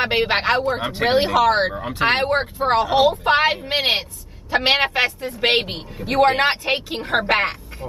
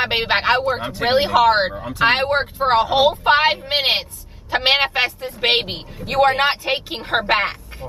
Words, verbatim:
my baby back. I worked really hard. I worked for a whole five minutes to manifest this baby. You are not taking her back.